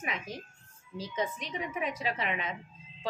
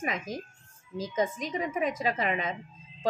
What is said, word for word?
नाही, मी कसली ग्रंथरचना करणार,